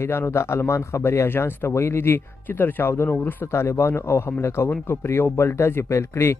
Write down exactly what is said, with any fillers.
شهیدانو د المان خبري اژانس ته ویلي دي چې تر چاودنو وروسته طالبانو او حمله کوونکو پر یو بل ډزې پیل کړي